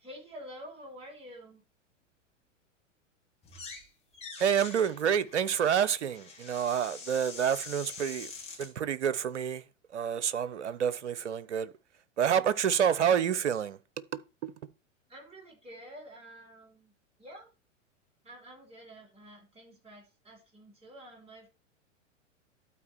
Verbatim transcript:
Hey, hello, how are you? Hey, I'm doing great. Thanks for asking. You know, uh, the the afternoon's pretty been pretty good for me. Uh, so I'm I'm definitely feeling good. But how about yourself? How are you feeling? I'm really good. Um, yeah, I'm, I'm good. Uh, uh, thanks for ask- asking too. Um, I've